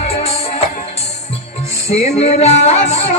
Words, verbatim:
Simra